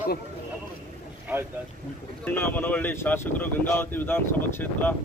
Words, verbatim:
ಆಯ್ತು ಆಯ್ತು. ಮನವಳ್ಳಿ ಶಾಸಕರು, ಗಂಗಾವತಿ ವಿಧಾನಸಭಾ ಕ್ಷೇತ್ರ.